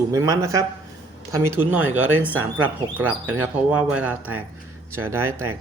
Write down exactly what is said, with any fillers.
ไม่มั่นนะครับถ้ามีทุนหน่อยก็เล่นสามกลับหกกลับนะครับเพราะว่าเวลาแตกจะได้แตก